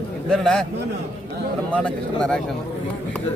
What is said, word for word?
బ్రహ్మాండం కృష్ణ యాక్షన్